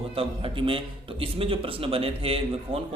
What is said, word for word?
होता गुवाहाटी में। तो इसमें जो प्रश्न बने थे वे कौन